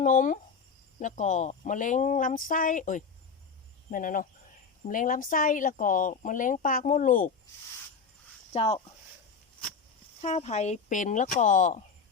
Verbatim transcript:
นมแล้วก็มะเร็งลำไส้เอ้ยแม่นนะเนาะมะเร็งลำไส้แล้วก็มะเร็งปากมดลูกเจ้าถ้าไผเป็นแล้วก็